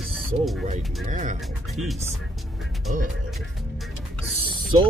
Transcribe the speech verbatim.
So right now, piece of so